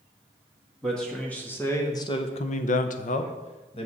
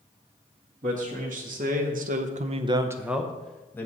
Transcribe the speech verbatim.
But strange to say, instead of coming down to help, they